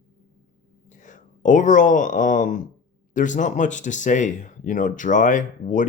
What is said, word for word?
Overall, um, there's not much to say, you know, dry, woody